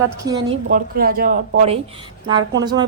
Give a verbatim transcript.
ভাত খেয়ে নিই বর খেয়ে যাওয়ার পরেই, আর কোনো সময়